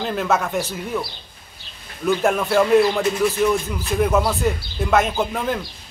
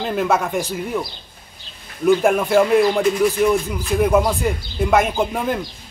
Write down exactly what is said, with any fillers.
même pas faire suivi. L'hôpital non fermé, on m'a dit dossier, on dit c'est recommencer. Et pas un cop non même.